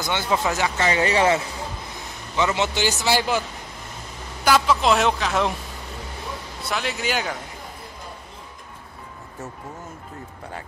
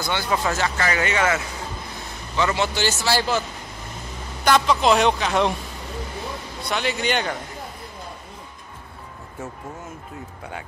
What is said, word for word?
As onze pra fazer a carga aí, galera. Agora o motorista vai botar pra correr o carrão. Só alegria, galera. Até o ponto e para